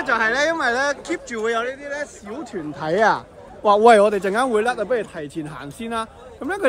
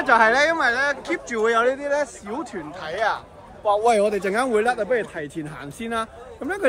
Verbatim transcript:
就係咧，因為咧 keep 住會有呢啲咧小團體啊，話喂我哋陣間會甩啊，不如提前行先啦。咁咧佢。